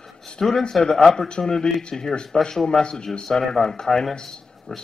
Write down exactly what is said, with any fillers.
Students have the opportunity to hear special messages centered on kindness,